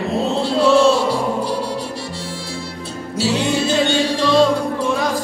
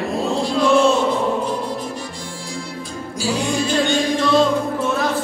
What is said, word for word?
Mundo, ni teniendo un corazón.